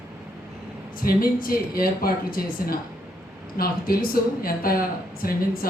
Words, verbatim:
శ్రమించి ఏర్పాట్లు చేసిన, నాకు తెలుసు ఎంత శ్రమించాలి.